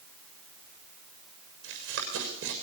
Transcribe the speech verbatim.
(no speech)